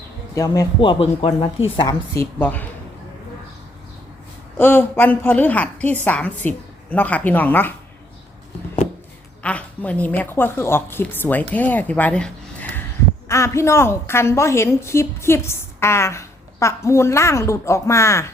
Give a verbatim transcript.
เดี๋ยวแม่ครัวเบิ่งก่อนวันที่สามสิบบอกเออวันพฤหัสที่สามสิบเนาะค่ะพี่น้องเนาะอ่ะเมื่อนี้แม่ครัวคือออกคลิปสวยแท้พี่บ้าเนี่ยอ่ะพี่น้องคันบ่เห็นคลิปคลิปอ่ะประมูลร่างหลุดออกมา